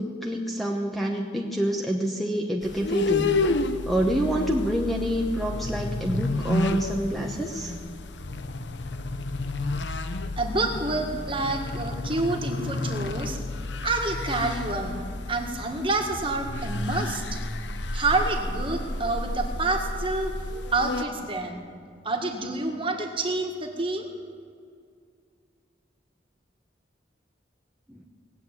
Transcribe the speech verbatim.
click some candid pictures at the say at the cafe too. Or do you want to bring any props like a book or some glasses? A book will like uh, cute in photos. I will carry one. And sunglasses are a must. Are we good uh, with the pastel outfits then? Or do you want to change the theme?